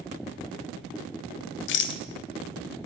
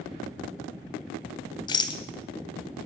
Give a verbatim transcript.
(no speech)